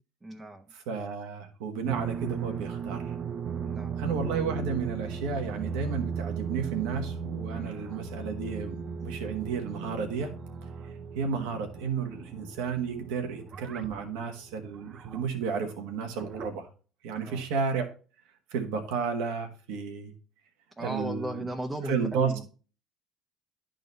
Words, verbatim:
نعم، ف وبناء على كده هو بيختار. نعم، أنا والله واحدة من الأشياء يعني دايمًا بتعجبني في الناس، وأنا المسألة دي مش عندي المهارة ديّة، هي مهارة إنه الإنسان يقدر يتكلم مع الناس ال اللي مش بيعرفهم، الناس الغُربا، يعني في نعم. الشارع، في البقالة، في آه ال والله ده موضوع في مهم أوي. الباص.